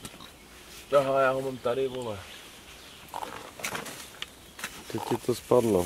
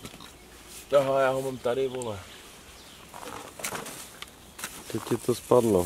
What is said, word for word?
Aha, já ho mám tady, vole. Teď ti to spadlo.